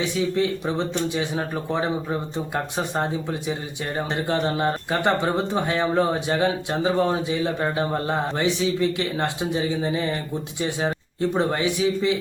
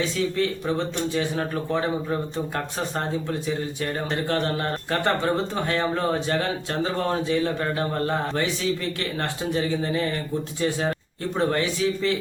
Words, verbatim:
YCP ప్రభుత్వం చేసినట్లు కూటమి ప్రభుత్వం కక్ష సాధింపులు చర్యలు చేయడం సరికాదన్నారు. గత ప్రభుత్వం హయాంలో జగన్ చంద్రబాబును జైల్లో పెట్టడం వల్ల వైసీపీకి నష్టం జరిగిందని గుర్తు చేశారు. ఇప్పుడు వైసీపీ